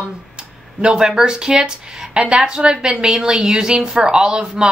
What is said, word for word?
November's kit, and that's what I've been mainly using for all of my